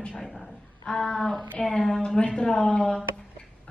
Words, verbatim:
Try that. Uh, and nuestro